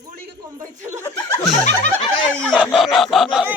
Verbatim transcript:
ಗುಳಿಗೆ ಕೊಂಬೈತಲ್ಲ